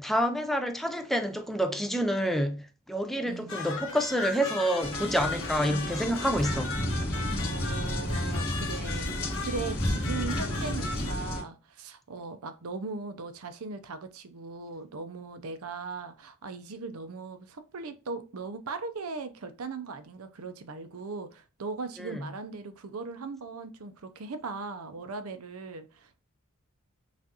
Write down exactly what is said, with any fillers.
다음 회사를 찾을 때는 조금 더 기준을 여기를 조금 더 포커스를 해서 보지 않을까 이렇게 생각하고 있어. 아, 그래. 그래, 지금 현재부터 어, 막 너무 너 자신을 다그치고 너무 내가 아, 이직을 너무 섣불리 또 너무 빠르게 결단한 거 아닌가 그러지 말고 너가 지금 음. 말한 대로 그거를 한번 좀 그렇게 해봐. 워라밸을